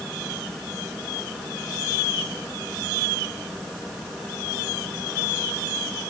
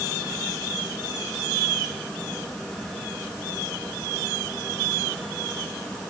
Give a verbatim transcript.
(no speech)